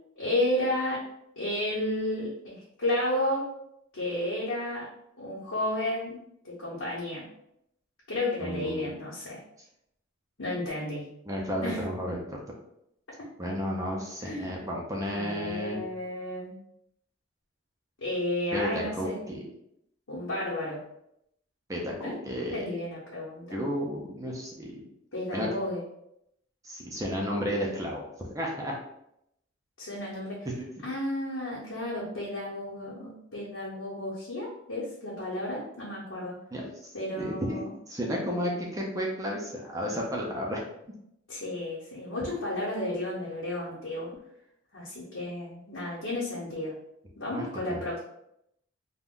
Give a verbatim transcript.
Era el esclavo que era un joven de compañía. Creo que lo leí bien, Mm, no sé. No entendí. el clavo que era un joven torto. Bueno, no sé. Vamos a poner Eh, eh, ay, no sé. Petacouti. Un bárbaro. No Petacouti. entendí bien la pregunta. Yo no sé. Bueno, Pedagogue. sí, suena a nombre de esclavo. Suena el nombre. Ah, claro, pedagogo, pedagogía es la palabra, no me acuerdo. Ya sé. Pero Suena como a que, que fue esclavizado esa palabra. sí, sí, muchas palabras derivan del griego antiguo. Así que nada, tiene sentido. Vámonos con la Ujú. próxima.